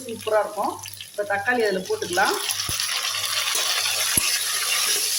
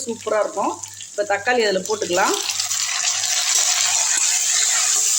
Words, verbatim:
சூப்பராக இருக்கும். இப்போ தக்காளி அதில் போட்டுக்கலாம்.